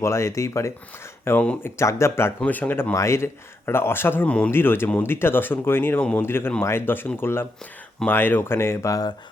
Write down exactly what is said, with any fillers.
বলা যেতেই পারে। এবং চাকদা প্ল্যাটফর্মের সঙ্গে একটা মায়ের একটা অসাধারণ মন্দির রয়েছে, মন্দিরটা দর্শন করে নিন এবং মন্দিরে ওখানে মায়ের দর্শন করলাম। মায়ের ওখানে বা